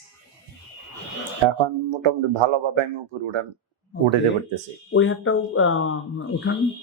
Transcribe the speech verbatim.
এখন মোটামুটি ভালোভাবে আমি উপরে উঠান উঠে যেতে পারতেছি। ওই হাতটাও উঠান।